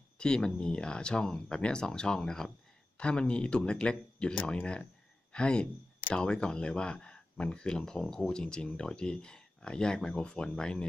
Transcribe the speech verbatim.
ที่มันมีช่องแบบนี้สองช่องนะครับถ้ามันมีตุ่มเล็กๆอยู่แถวนี้นะให้เดาไว้ก่อนเลยว่ามันคือลำโพงคู่จริงๆโดยที่แยกไมโครโฟนไว้ใน